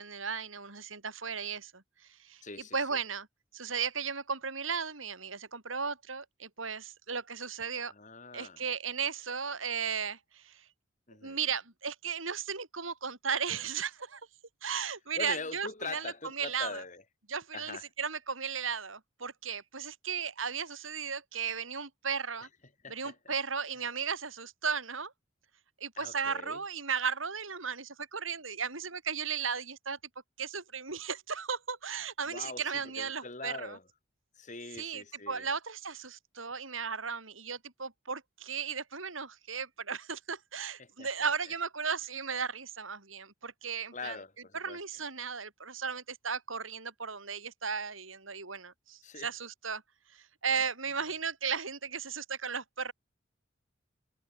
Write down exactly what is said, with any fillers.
en el vaina, uno se sienta afuera y eso. Sí, Y sí, pues sí. bueno, sucedió que yo me compré mi helado, mi amiga se compró otro, y pues lo que sucedió es Ah, que en eso, eh, ujú. mira, es que no sé ni cómo contar eso. Bueno, Mira, eh, yo al tú final no trata, tú comí trata helado. de Yo al final ni ajá. siquiera me comí el helado. ¿Por qué? Pues es que había sucedido que venía un perro, venía un perro y mi amiga se asustó, ¿no? Y pues agarró Okey. y me agarró de la mano y se fue corriendo y a mí se me cayó el helado y yo estaba tipo, qué sufrimiento. A mí ni Guau, siquiera me sí, dan miedo porque los perros. claro. Sí, Sí, sí, tipo, sí. la otra se asustó y me agarró a mí y yo tipo, ¿por qué? Y después me enojé, pero de ahora yo me acuerdo así y me da risa más bien, porque en plan, Claro, el por perro no supuesto. hizo nada, el perro solamente estaba corriendo por donde ella estaba yendo y bueno, se Sí. asustó. Eh, me imagino que la gente que se asusta con los perros